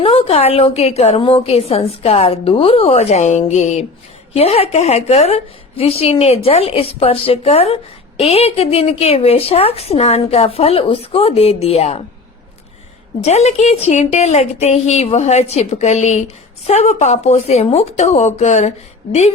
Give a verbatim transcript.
तीनों कालों के कर्मों के संस्कार दूर हो जाएंगे। यह कहकर ऋषि ने जल स्पर्श कर एक दिन के वैशाख स्नान का फल उसको दे दिया। जल की छींटे लगते ही वह छिपकली सब पापों से मुक्त होकर दिव्य